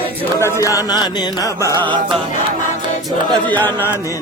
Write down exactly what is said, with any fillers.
Jogajiana Nina Baba, Jogajiana Nina.